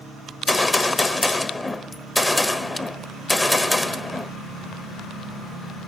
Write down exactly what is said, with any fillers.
(no speech)